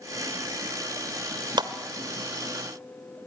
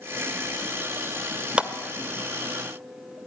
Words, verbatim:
(no speech)